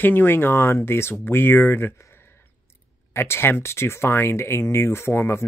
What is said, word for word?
continuing on this weird attempt to find a new form of